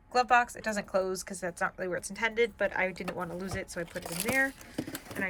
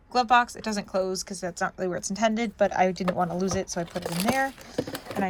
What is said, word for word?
glove box. It doesn't close because that's not really where it's intended, but I didn't want to lose it, so I put it in there. And I